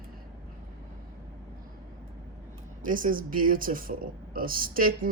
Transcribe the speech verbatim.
This is beautiful. A statement